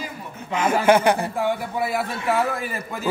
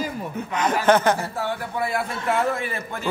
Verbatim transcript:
Pasan, sentados por allá sentados y después